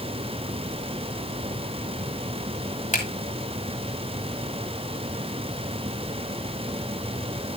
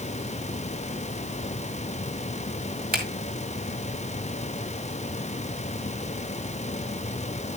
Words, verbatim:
(no speech)